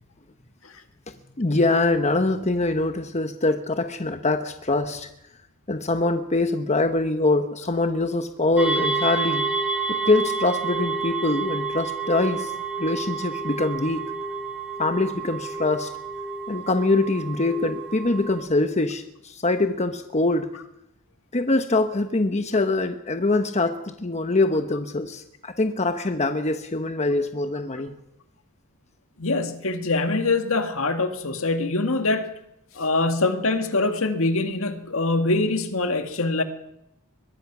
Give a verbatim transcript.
Yeah, and another thing I notice is that corruption attacks trust. When someone pays a bribery or someone uses power unfairly, it kills trust between people. When trust dies, relationships become weak, families become stressed, and communities break, and people become selfish. Society becomes cold. People stop helping each other, and everyone starts thinking only about themselves. I think corruption damages human values more than money. Yes, it damages the heart of society. You know that uh, sometimes corruption begin in a, uh very small action like